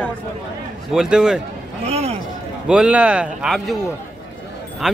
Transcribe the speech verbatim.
बोलते हुए बोलना आप जो